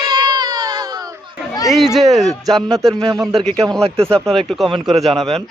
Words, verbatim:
এই যে জান্নাতের মেহমানদেরকে কেমন লাগতেছে আপনারা একটু কমেন্ট করে জানাবেন।